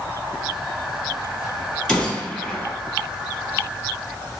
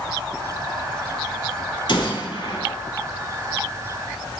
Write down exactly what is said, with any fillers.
(no speech)